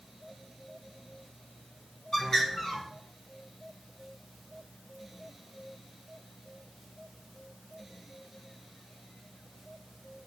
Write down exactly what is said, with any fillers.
(no speech)